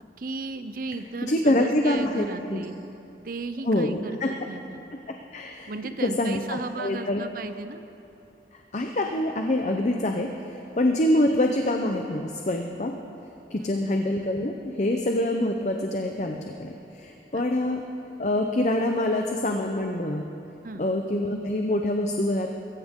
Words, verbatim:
की जे इतर जी घरातली सदस्य आहे कामं करते ती. घरातले, तेही हो. काही करतात त्याच्यात. म्हणजे तसं आहे त्यांचाही सांगता सहभाग येतं. असला पाहिजे ना? आहे, आहे, आहे. अगदीच आहे. पण जी महत्त्वाची कामं आहेत ना, स्वयंपाक, किचन हँडल करणं, हे सगळं महत्त्वाचं जे आहे ते आमच्याकडे आहे. पण अच्छा. अ, किराणा मालाचं सामान आणणं हां. अ, किंवा काही मोठ्या वस्तू घरात